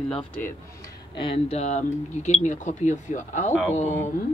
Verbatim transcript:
loved it. And um, you gave me a copy of your album. album.